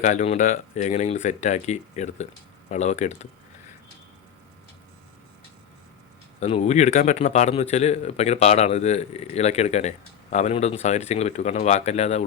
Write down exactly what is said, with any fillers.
കാലും കൂടെ എങ്ങനെയെങ്കിലും സെറ്റാക്കി എടുത്ത് വളവൊക്കെ എടുത്ത് അതൊന്ന് ഊരി എടുക്കാൻ പറ്റുന്ന പാടെന്ന് വെച്ചാൽ ഭയങ്കര പാടാണ് ഇത് ഇളക്കിയെടുക്കാനേ. അവനും കൂടെ ഒന്ന് സഹകരിച്ചെങ്കിൽ പറ്റൂ, കാരണം വാക്കല്ലാതെ